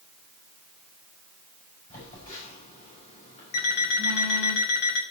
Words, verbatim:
(no speech)